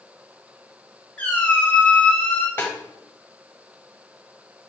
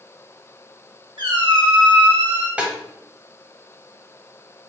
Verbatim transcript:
(no speech)